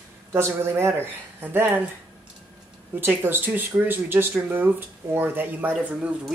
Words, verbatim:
doesn't really matter. And then we take those two screws we just removed, or that you might have removed